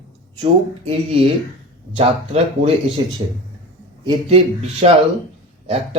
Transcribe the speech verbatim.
চোখ এড়িয়ে যাত্রা করে এসেছেন। এতে বিশাল একটা